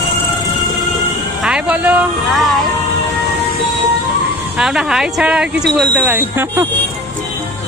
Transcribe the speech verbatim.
High বলো। High. আমরা high ছাড়া আর কিছু বলতে পারি না।